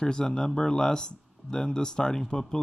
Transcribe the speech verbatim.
there's a number less than the starting population.